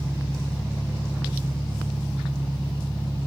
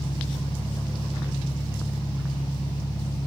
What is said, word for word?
(no speech)